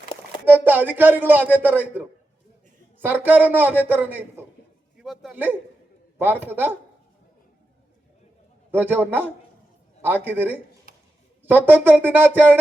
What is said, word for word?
ಅಧಿಕಾರಿಗಳು ಅದೇ ತರ ಇದ್ರು, ಸರ್ಕಾರನೂ ಅದೇ ತರನೇ ಇತ್ತು. ಇವತ್ತಲ್ಲಿ ಭಾರತದ ಧ್ವಜವನ್ನ ಹಾಕಿದಿರಿ. ಸ್ವತಂತ್ರ ದಿನಾಚರಣೆ